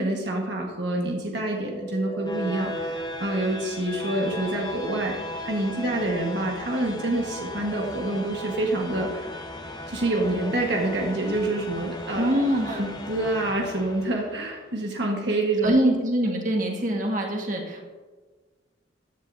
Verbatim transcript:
人的想法和年纪大一点的真的会不一样。啊，尤其说有时候在国外，他年纪大的人吧，他们真的喜欢的活动都是非常的就是有年代感的感觉，就是说什么，呃，哦。唱歌啊什么的，就是唱 K 这种。所以其实你们这些年轻人的话就是